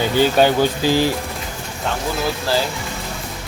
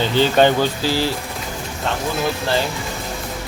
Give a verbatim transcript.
हे काही गोष्टी सांगून होत नाही.